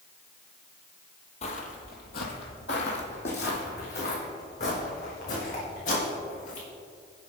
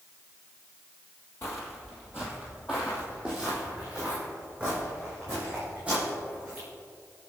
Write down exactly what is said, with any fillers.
(no speech)